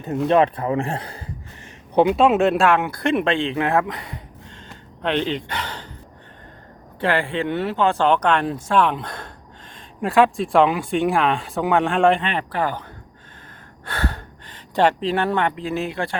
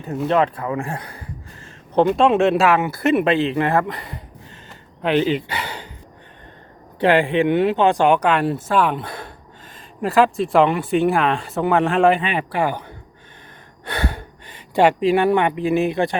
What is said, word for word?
ถึงยอดเขานะครับผมต้องเดินทางขึ้นไปอีกนะครับไปอีกจะเห็นพศการสร้างนะครับสิบสองสิงหาคมสองพันห้าร้อยห้าสิบเก้าจากปีนั้นมาปีนี้ก็ใช้